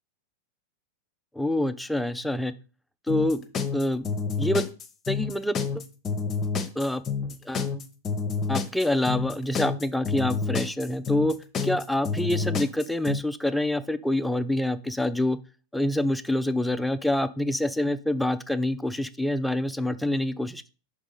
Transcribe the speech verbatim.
ओह! अच्छा ऐसा है। तो अ, ये बताइए कि मतलब अ, अ, आपके अलावा जैसे आपने कहा कि आप फ्रेशर हैं, तो क्या आप ही ये सब दिक्कतें महसूस कर रहे हैं या फिर कोई और भी है आपके साथ जो अ, इन सब मुश्किलों से गुज़र रहा है? और क्या आपने किसी ऐसे में फिर बात करने की कोशिश की है, इस बारे में समर्थन लेने की कोशिश की?